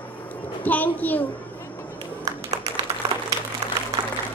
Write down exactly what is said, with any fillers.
Thank you.